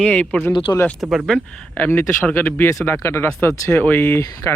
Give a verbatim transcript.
এই পর্যন্ত চলে আসতে পারবেন। এমনিতে সরকারি বিএসএ দাগ কাটার রাস্তা হচ্ছে ওই